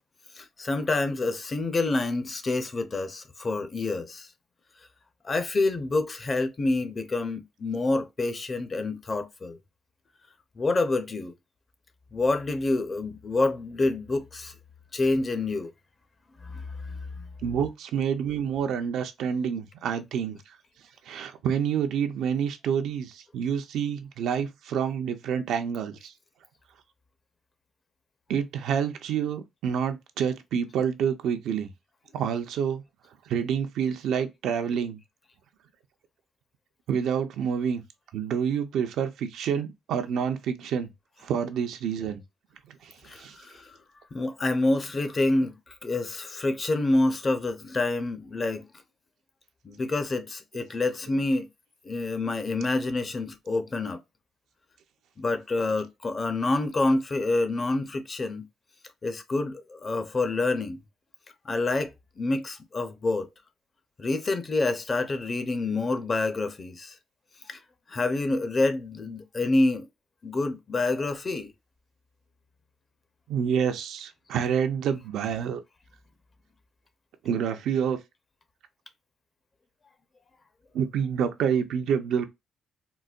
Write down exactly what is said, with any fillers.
Sometimes a single line stays with us for years. I feel books help me become more patient and thoughtful. What about you? What did you what did books change in you? Books made me more understanding, I think. When you read many stories, you see life from different angles. It helps you not judge people too quickly. Also, reading feels like traveling without moving. Do you prefer fiction or non fiction for this reason? Mo- I mostly think is friction most of the time, like because it's it lets me uh, my imaginations open up. But uh, co- uh, non uh, non friction is good uh, for learning. I like mix of both. Recently, I started reading more biographies. Have you read any good biography? Yes, I read the biography of A P doctor A P J Abdul